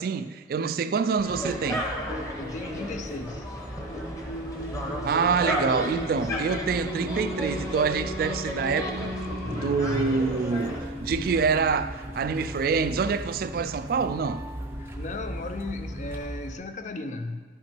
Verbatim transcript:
Sim, eu não sei quantos anos você tem. Eu tenho trinta e seis. Ah, legal. Então, eu tenho trinta e três, então a gente deve ser da época do... de que era Anime Friends. Onde é que você mora? Em São Paulo? Não? Não, eu moro em, é, em Santa Catarina.